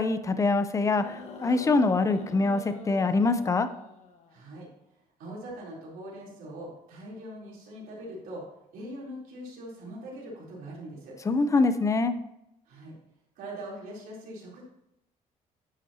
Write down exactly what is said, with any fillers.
いい食べ合わせや相性の悪い組み合わせってありますか？はい。青魚とほうれん草を大量に一緒に食べると栄養の吸収を妨げることがあるんです。そうなんですね。はい。体を冷やしやすい食